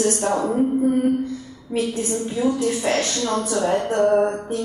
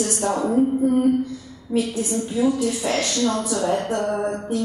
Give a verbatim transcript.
Das da unten mit diesem Beauty, Fashion und so weiter Ding